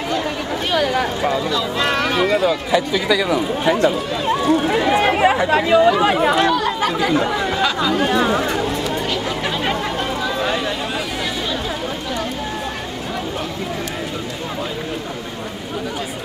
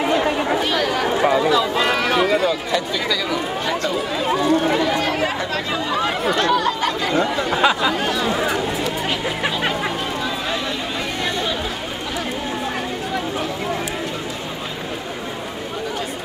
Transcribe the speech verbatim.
夕方は帰ってきたけど帰んだろ。帰ってきた。